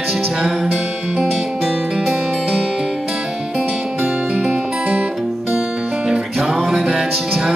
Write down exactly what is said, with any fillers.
Time. Every corner that you turn.